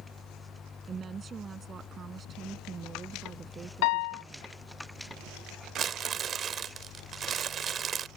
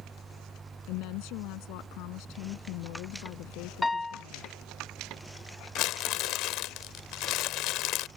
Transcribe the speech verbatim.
And then Sir Lancelot promised him to mold by the faith of his brother.